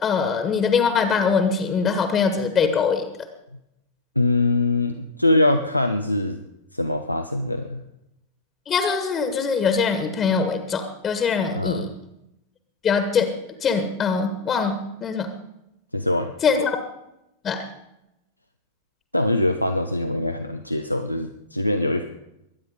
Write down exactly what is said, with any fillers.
呃你的另外一半的问题，你的好朋友只是被勾引的。应该说是，就是有些人以朋友为重，有些人以比较见见呃望那什么见色，对，